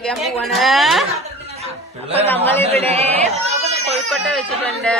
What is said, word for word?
പോവാണ്. അപ്പൊ നമ്മളിവിടെ കൊഴുക്കട്ട വെച്ചിട്ടുണ്ട്.